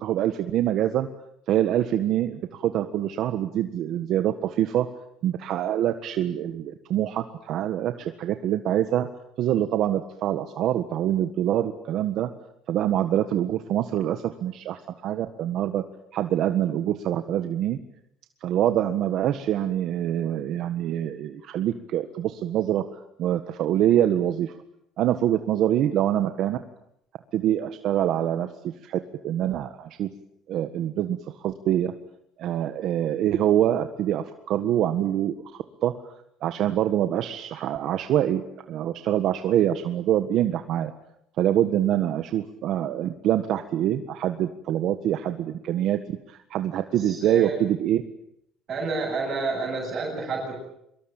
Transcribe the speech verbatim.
تاخد ألف جنيه مجازا، فهي ال ألف جنيه بتاخدها كل شهر وبتزيد زيادات طفيفه ما بتحققلكش طموحك، ما بتحققلكش الحاجات اللي انت عايزها في ظل طبعا ارتفاع الاسعار وتعويم الدولار والكلام ده. فبقى معدلات الاجور في مصر للاسف مش احسن حاجه. النهارده الحد الادنى للاجور سبعة آلاف جنيه، فالوضع ما بقاش يعني يعني يخليك تبص بنظره تفاؤليه للوظيفه. انا في وجهه نظري لو انا مكانك هبتدي اشتغل على نفسي في حته ان انا هشوف البيزنس الخاص بيا ايه هو، ابتدي افكر له واعمل له خطه عشان برضه ما بقاش عشوائي او اشتغل بعشوائيه عشان الموضوع بينجح معايا. فلا بد ان انا اشوف البلان بتاعتي ايه، احدد طلباتي، احدد امكانياتي، احدد هبتدي ازاي وابتدي بايه. انا انا انا سالت حد